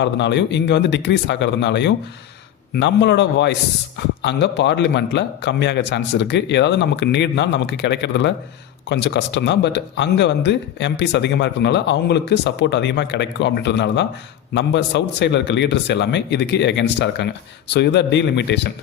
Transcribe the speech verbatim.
ஆகிறதுனாலையும் இங்கே வந்து டிக்ரீஸ் ஆகிறதுனாலையும் நம்மளோட வாய்ஸ் அங்கே பார்லிமெண்ட்டில் கம்மியாக சான்ஸ் இருக்குது. ஏதாவது நமக்கு நீட்னால் நமக்கு கிடைக்கிறதுல கொஞ்சம் கஷ்டம்தான். பட் அங்கே வந்து எம்பிஸ் அதிகமாக இருக்கிறதுனால அவங்களுக்கு சப்போர்ட் அதிகமாக கிடைக்கும் அப்படின்றதுனால தான் நம்ம சவுத் சைடில் இருக்க லீடர்ஸ் எல்லாமே இதுக்கு எகென்ஸ்டாக இருக்காங்க. ஸோ இதுதான் டீலிமிட்டேஷன்.